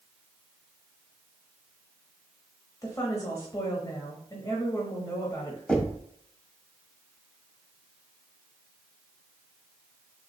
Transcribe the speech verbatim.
The fun is all spoiled now, and everyone will know about it.